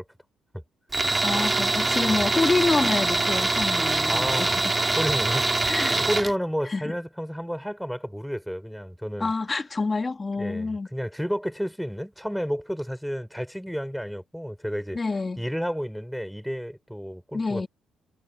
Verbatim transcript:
아 지금 뭐 홀인원을 아 홀인원. 홀인원은 뭐 살면서 평소에 한 번 할까 말까 모르겠어요. 그냥 저는 아 정말요? 예 어. 그냥 즐겁게 칠 수 있는 처음에 목표도 사실은 잘 치기 위한 게 아니었고 제가 이제 네. 일을 하고 있는데 일에 또 골프가 네.